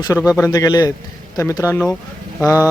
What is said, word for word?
नऊशे रुपयापर्यंत गेले आहेत. तर मित्रांनो